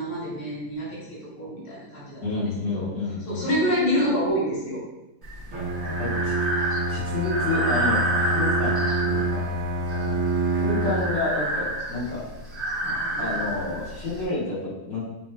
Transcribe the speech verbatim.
までね、にだけつけとこうみたいな感じだったんですけど、そう、それぐらい煮るのが多いんですよ。実物、あの、空間がやっぱ、なんか、あの、写真で見るとやっぱ、